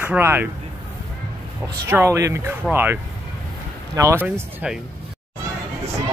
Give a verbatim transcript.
crow. Australian crow. Now let's go in this town.